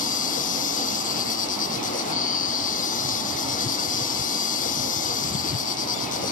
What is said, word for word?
(no speech)